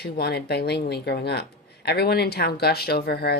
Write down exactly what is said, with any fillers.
she wanted by Langley growing up. Everyone in town gushed over her